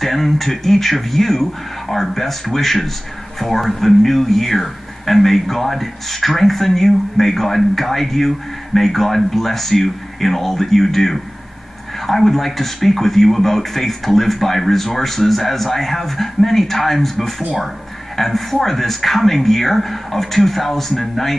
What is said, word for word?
extend to each of you our best wishes for the new year. And may God strengthen you, may God guide you, may God bless you in all that you do. I would like to speak with you about Faith to Live By resources, as I have many times before. And for this coming year of two thousand nineteen,